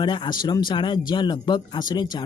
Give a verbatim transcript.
આશ્રમ શાળા જ્યાં લગભગ આશરે ચાર